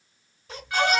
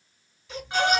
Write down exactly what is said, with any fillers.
(no speech)